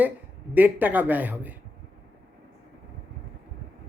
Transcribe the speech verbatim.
দেড় টাকা ব্যয় হবে।